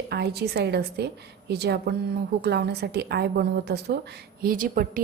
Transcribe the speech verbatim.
आयची साईड असते, ही जी आपण हुक लावण्यासाठी आय बनवत असतो, ही जी पट्टी